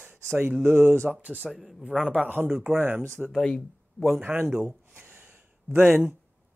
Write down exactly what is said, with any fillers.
say, lures up to say around about one hundred grams that they won't handle, then